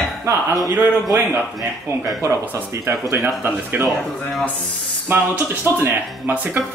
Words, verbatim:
まあ、あのいろいろご縁があってね、今回コラボさせていただくことになったんですけど、ありがとうございます。まあ、あのちょっと一つね、まあ、せっかく